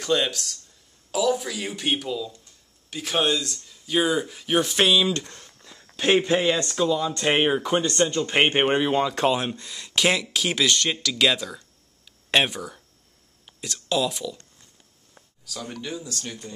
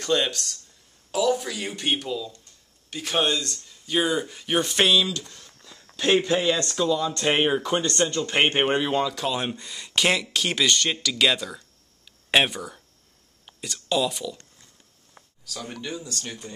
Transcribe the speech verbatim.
clips, all for you people, because you're, you're famed Pepe Escalante or quintessential Pepe, whatever you want to call him, can't keep his shit together. Ever. It's awful. So I've been doing this new thing.